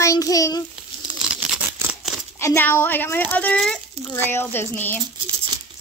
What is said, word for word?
Lion King. And now I got my other Grail Disney.